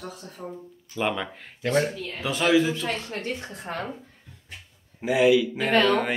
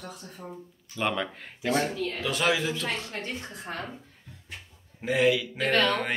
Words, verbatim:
dachten van... Laat maar. Ja, maar dan zou je er toch... zijn we dit gegaan. Nee, nee, nee, nee, nee.